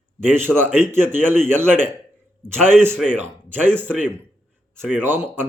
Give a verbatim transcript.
ದೇಶದ ಐಕ್ಯತೆಯಲ್ಲಿ ಎಲ್ಲೆಡೆ ಜೈ ಶ್ರೀರಾಮ್, ಜೈ ಶ್ರೀಮ್ ಶ್ರೀರಾಮ್